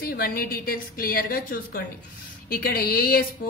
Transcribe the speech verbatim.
ఇవన్నీ details clear గా చూసుకోండి. ఇక్కడ ఏఎస్